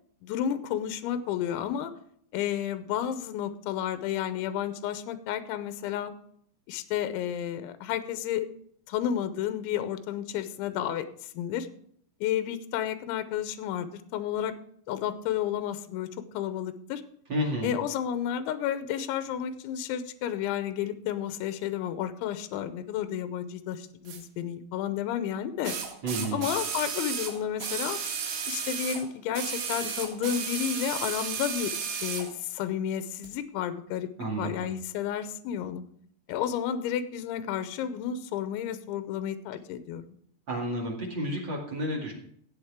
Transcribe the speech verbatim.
Durumu konuşmak oluyor ama, eee, bazı noktalarda, yani, yabancılaşmak derken mesela, işte, eee, herkesi tanımadığın bir ortamın içerisine davetlisindir. Eee, bir iki tane yakın arkadaşın vardır. Tam olarak adapte olamazsın, böyle, çok kalabalıktır. Hı Eee, hı. o zamanlarda, böyle, bir deşarj olmak için dışarı çıkarım. Yani, gelip de masaya şey demem, "Arkadaşlar ne kadar da yabancılaştırdınız beni." falan demem yani de. Hı hı. Ama farklı bir durumda mesela, işte, diyelim ki gerçekten tanıdığım biriyle aramda bir, eee, samimiyetsizlik var, bir gariplik var. Yani, Anladım. hissedersin ya onu. E, o zaman direkt yüzüne karşı bunu sormayı ve sorgulamayı tercih ediyorum. Anladım. Peki müzik hakkında ne düşün